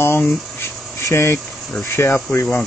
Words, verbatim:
long shank or shaft, what do you want